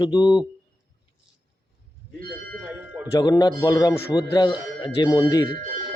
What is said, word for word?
শুধু জগন্নাথ বলরাম সুভদ্রা যে মন্দির